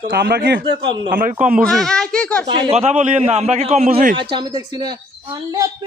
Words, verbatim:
আমরা কি আমরা কি কম বুঝি কথা বলিয়েন না, আমরা কি কম বুঝি? আচ্ছা আমি দেখছি না।